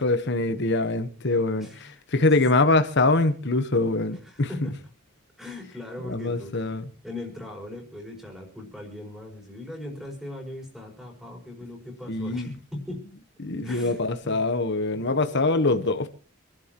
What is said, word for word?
Definitivamente, weón. Fíjate que me ha pasado incluso, weón. Claro, Me ha porque tú pasado. en el trabajo le puedes echar la culpa a alguien más. Decir, oiga, yo entré a este baño y estaba tapado, ¿qué fue lo que pasó aquí? Y, y sí me ha pasado, weón. Me ha pasado los dos.